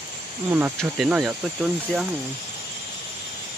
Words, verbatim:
một nát cho tiền nào vậy tôi trốn xe